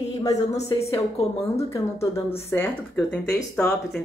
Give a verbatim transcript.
mas eu não sei se é o comando que eu não tô dando certo, porque eu tentei stop, tentei